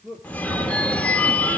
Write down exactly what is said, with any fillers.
Look.